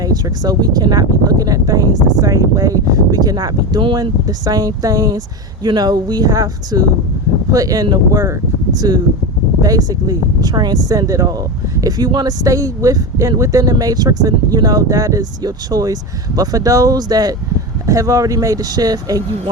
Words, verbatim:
matrix. So we cannot be looking at things the same way. We cannot be doing the same things. You know, we have to put in the work to basically transcend it all. If you want to stay within within the matrix, and you know, that is your choice. But for those that have already made the shift and you want